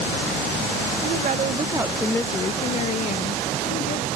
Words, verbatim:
He would rather look out for misery for Mary Ann.